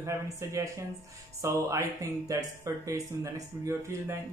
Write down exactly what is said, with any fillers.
have any suggestions. So I think that's for taste in the next video. Till then,